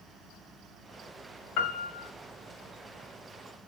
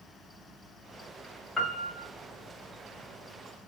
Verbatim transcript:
(no speech)